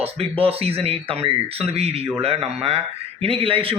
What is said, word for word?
Big Boss season eight Tamil. So இந்த வீடியோவில் நம்ம இன்னைக்கு லைவ் ஸ்ட்ரீம்